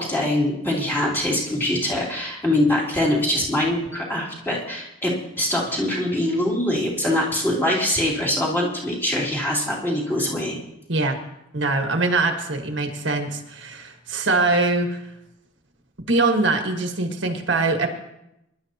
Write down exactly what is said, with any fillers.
lockdown, when he had his computer, I mean, back then it was just Minecraft, but it stopped him from being lonely. It was an absolute lifesaver, so I want to make sure he has that when he goes away. Yeah, no, I mean, that absolutely makes sense. So beyond that, you just need to think about a